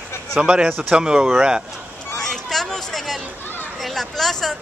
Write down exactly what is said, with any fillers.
Somebody has to tell me where we're at. Estamos en, el, en la plaza